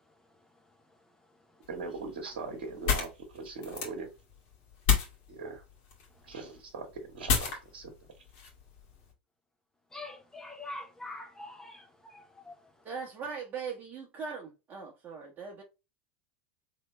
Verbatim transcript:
And then we just started getting loud because, you know, when it, yeah, then we start getting loud after I said that. That's right, baby. You cut him. Oh, sorry, that.